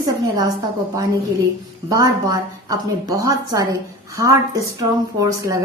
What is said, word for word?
अपने रास्ता को पाने के लिए बार बार अपने बहुत सारे हार्ड स्ट्रॉन्ग फोर्स लगा